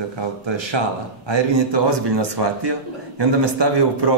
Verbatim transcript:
Kao to je šala, a Ervin je to ozbiljno shvatio i onda me stavio u program.